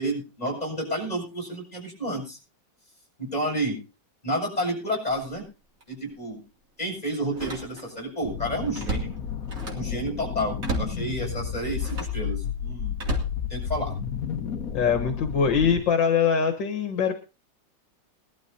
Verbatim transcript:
Ele nota um detalhe novo que você não tinha visto antes. Então, ali, nada tá ali por acaso, né? E, tipo, quem fez o roteirista dessa série, pô, o cara é um gênio. Um gênio total. Eu achei essa série cinco estrelas. Hum, tenho que falar. É, muito boa. E, paralela a ela, tem Better